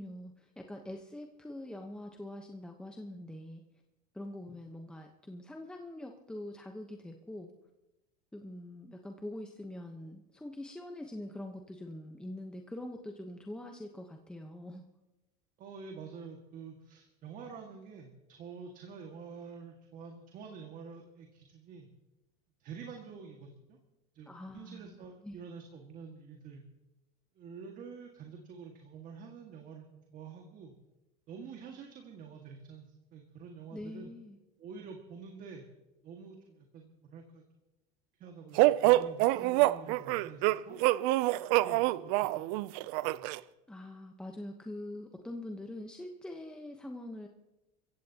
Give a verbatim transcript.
요 약간 에스에프 영화 좋아하신다고 하셨는데 그런 거 보면 뭔가 좀 상상력도 자극이 되고 좀 약간 보고 있으면 속이 시원해지는 그런 것도 좀 있는데 그런 것도 좀 좋아하실 것 같아요. 어 예 맞아요. 그 영화라는 게 저 제가 영화를 좋아하는 좋아하는 영화의 기준이 대리만족이거든요. 이제 아 현실에서 네. 일어날 수 없는 일들 을 간접적으로 경험을 하는 영화를 좀 좋아하고 너무 현실적인 영화들 있지 않습니까? 그런 영화들은 네. 오히려 보는데 너무 좀 약간 뭐랄까 좀 불쾌하다고 해야 되나? 뇌가 막 할 때가 있어서 네 그래서 아 맞아요. 그 어떤 분들은 실제 상황을